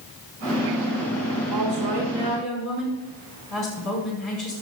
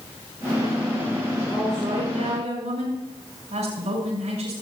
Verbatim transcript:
All's right now, young woman? Asked the boatman anxiously.